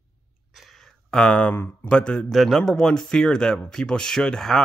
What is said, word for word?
Um, but the, the number one fear that people should have